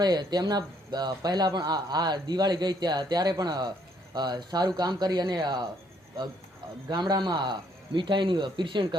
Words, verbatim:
તેમના પહેલાં પણ આ દિવાળી ગઈ ત્યારે પણ સારું કામ કરી અને ગામડામાં મીઠાઈની પીરસણ